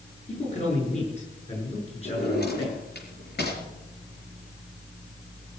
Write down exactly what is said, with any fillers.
People can only meet, then like each other and stay.